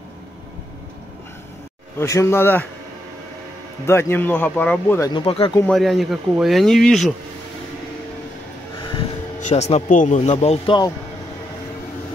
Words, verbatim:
В общем, надо дать немного поработать. Но пока кумаря никакого я не вижу. Сейчас на полную наболтал.